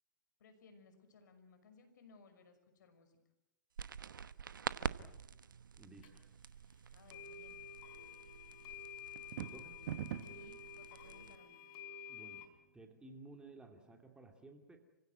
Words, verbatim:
prefieren escuchar la misma canción que no volver a escuchar música. Listo. A ver, ¿me toca? Sí, toca preguntar. Bueno, ser inmune de la resaca para siempre